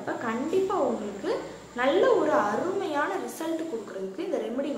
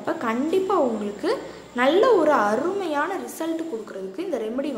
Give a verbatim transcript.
அப்போ கண்டிப்பாக உங்களுக்கு நல்ல ஒரு அருமையான ரிசல்ட் கொடுக்குறதுக்கு இந்த ரெமெடி